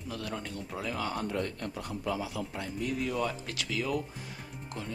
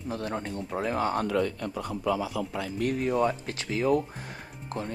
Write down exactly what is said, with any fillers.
no tenemos ningún problema. Android, por ejemplo, Amazon Prime Video, H B O, con